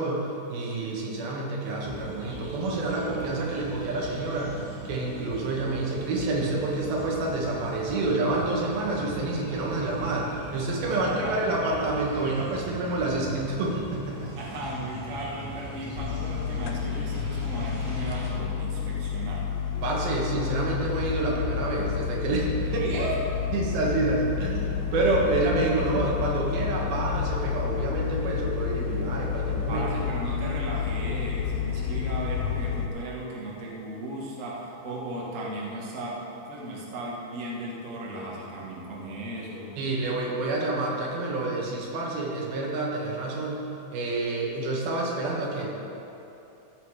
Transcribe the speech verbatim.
Y sinceramente queda súper bonito. ¿Cómo será la confianza que le cogía a la señora? Que incluso ella me dice, Cristian, ¿y usted por qué está pues tan desaparecido? Ya van dos semanas y usted ni siquiera una llamada. ¿Y usted es que me va a entregar el apartamento? Venga, pues firmemos las escrituras. Parce, sinceramente no he ido la primera vez desde que le... Pero ella me dijo, no, cuando quiera, va, se pega, obviamente pues yo por el eliminario. Parce, pero no te relajes, es que ir a ver porque de pronto hay algo que no te gusta, o, o también no está, pues no está bien del todo relajado también con eso. Y le voy, voy a llamar, ya que me lo decís, parce, es verdad, tenés razón, eh, yo estaba esperando a que